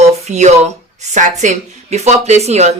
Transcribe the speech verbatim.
of your satin before placing your